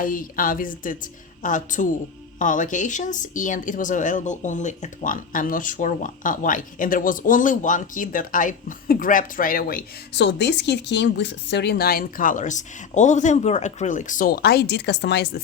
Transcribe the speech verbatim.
I uh, visited uh, two uh, locations, and it was available only at one. I'm not sure why, uh, why. And there was only one kit that I grabbed right away. So this kit came with thirty-nine colors. All of them were acrylic. So I did customize the